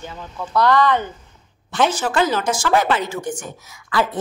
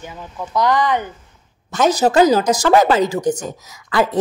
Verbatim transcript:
আমার কপাল। ভাই সকাল নটার সময় বাড়ি ঢুকেছে আর